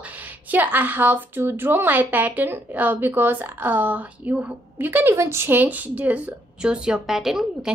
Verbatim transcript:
Here I have to draw my pattern uh, because uh, you you can even change this, choose your pattern. You can